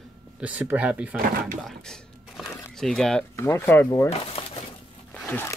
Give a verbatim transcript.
the Super Happy Fun Time box. So you got more cardboard, just